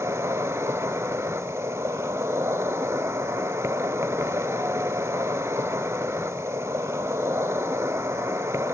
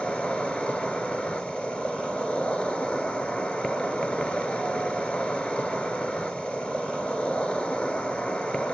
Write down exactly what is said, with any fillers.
(no speech)